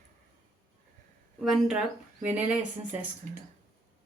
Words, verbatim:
One drop vanilla essence వేసుకుందాం.